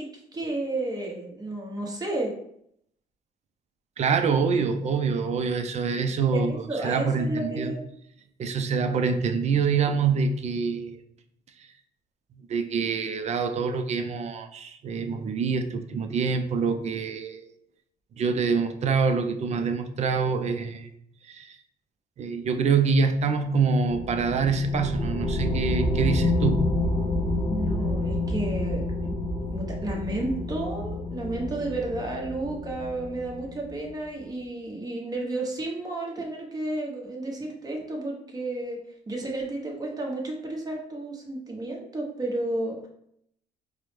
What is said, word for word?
que, no, no sé, Claro, obvio, obvio, obvio, eso, eso eso, se a da por eso es lo entendido. que, Eso se da por entendido, digamos, de que, de que dado todo lo que hemos, hemos vivido este último tiempo, lo que yo te he demostrado, lo que tú me has demostrado, eh, eh, yo creo que ya estamos como para dar ese paso, ¿no? No sé qué, qué dices tú. no, es que, puta, lamento, lamento de verdad, Luca, me da mucha pena y, y nerviosismo al tener que decirte esto porque yo sé que a ti te cuesta mucho expresar tus sentimientos, pero...